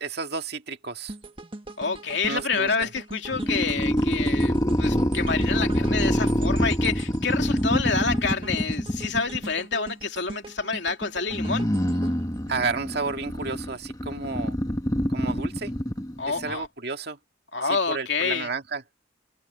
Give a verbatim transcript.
esos dos cítricos. Ok, es la primera vez que escucho que, que, pues, que marinan la carne de esa forma. ¿Y qué, qué resultado le da a la carne? ¿Sí sabe diferente a una que solamente está marinada con sal y limón? Agarra un sabor bien curioso, así como, como dulce. Oh, es algo curioso. Oh, sí, por, okay. el, por la naranja.